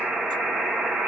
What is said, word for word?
(no speech)